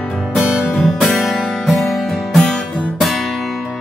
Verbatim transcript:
(no speech)